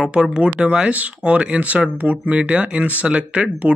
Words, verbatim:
proper boot device or insert boot media in selected boot